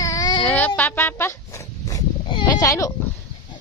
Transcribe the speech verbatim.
เออป้าป้าป้าไปใช้ลูก